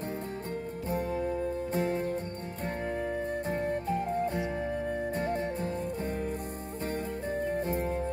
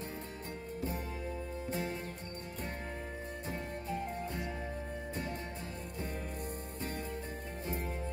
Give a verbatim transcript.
(no speech)